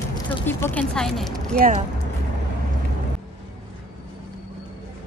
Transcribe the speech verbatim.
So people can sign it. Yeah.